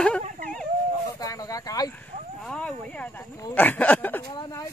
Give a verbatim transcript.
Tàn đâu ra cài. Ờ, quỷ à tặng.